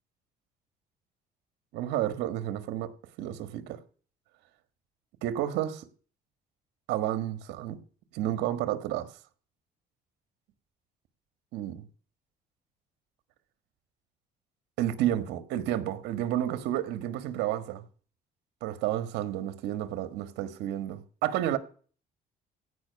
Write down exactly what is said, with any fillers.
Vamos a verlo desde una forma filosófica. ¿Qué cosas avanzan y nunca van para atrás? Mm. El tiempo, el tiempo, el tiempo nunca sube, el tiempo siempre avanza, pero está avanzando, no está yendo para, no está subiendo. Ah, coño, la-